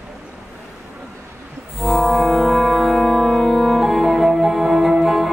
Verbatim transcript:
(no speech)